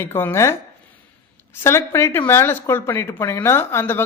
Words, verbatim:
பண்ணிக்கோங்க. செலக்ட் பண்ணிவிட்டு மேலே ஸ்க்ரோல் பண்ணிட்டு போனீங்கன்னா அந்த